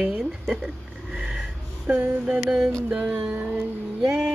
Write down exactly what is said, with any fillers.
Dun, dun, dun, dun. Yay!